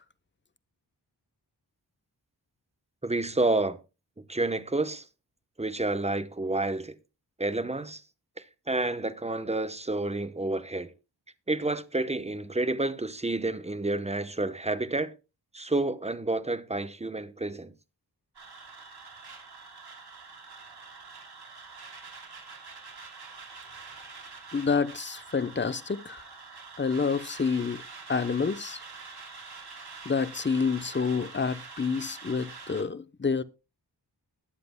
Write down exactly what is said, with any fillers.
We saw guanacos, which are like wild llamas, and the condors soaring overhead. It was pretty incredible to see them in their natural habitat, so unbothered by human presence. That's fantastic. I love seeing animals that seem so at peace with uh, their